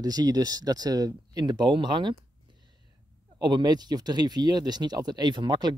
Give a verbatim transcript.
Dan zie je dus dat ze in de boom hangen. Op een metertje of drie, vier. Dus niet altijd even makkelijk